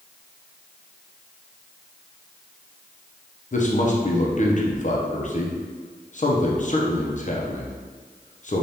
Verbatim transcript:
This must be looked into, thought Percy. Something certainly was happening.